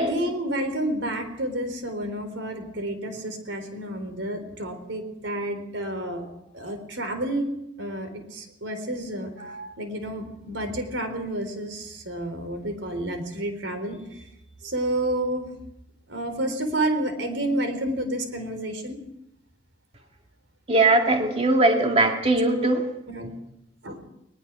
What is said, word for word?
Again, welcome back to this uh, one of our greatest discussion on the topic that uh, uh, travel. Uh, it's versus uh, like you know budget travel versus uh, what we call luxury travel. So, uh, first of all, again, welcome to this conversation. Yeah, thank you. Welcome back to you too.